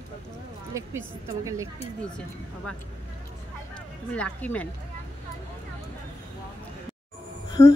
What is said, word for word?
Leg piece, তোমাকে leg piece দিয়েছে বাবা, তুমি লাকি ম্যান।